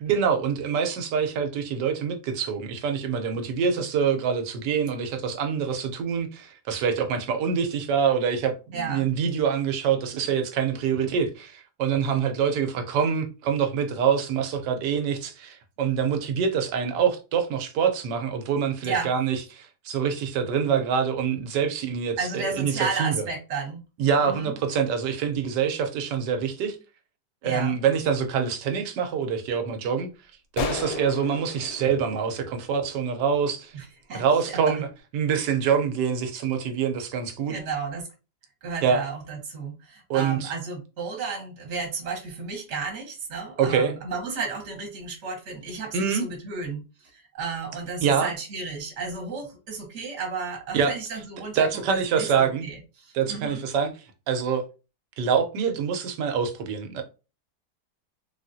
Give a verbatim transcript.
Genau, und meistens war ich halt durch die Leute mitgezogen. Ich war nicht immer der Motivierteste, gerade zu gehen und ich hatte was anderes zu tun, was vielleicht auch manchmal unwichtig war oder ich habe mir Ja. ein Video angeschaut, das ist ja jetzt keine Priorität. Und dann haben halt Leute gefragt: „Komm, komm doch mit raus, du machst doch gerade eh nichts.“ Und dann motiviert das einen auch, doch noch Sport zu machen, obwohl man vielleicht Ja. gar nicht so richtig da drin war gerade und selbst die Iniat Also äh, der soziale Initiative. Aspekt dann. Ja, hundert Mhm. Prozent. Also, ich finde, die Gesellschaft ist schon sehr wichtig. Ähm, Ja. Wenn ich dann so Calisthenics mache oder ich gehe auch mal joggen, dann ist das eher so, man muss sich selber mal aus der Komfortzone raus Ja. rauskommen, ein bisschen joggen gehen, sich zu motivieren, das ist ganz gut. Genau, das gehört Ja, ja auch dazu. Ähm, und also Bouldern wäre zum Beispiel für mich gar nichts, ne? Ähm, okay. man muss halt auch den richtigen Sport finden. Ich habe es nicht so Mhm. mit Höhen, äh, und das ist halt Ja, schwierig. Also hoch ist okay, aber, äh, wenn ja, ich dann so runter dazu gucke, kann ich ist was nicht so sagen. okay. Dazu kann ich Mhm. was sagen. Also, glaub mir, du musst es mal ausprobieren.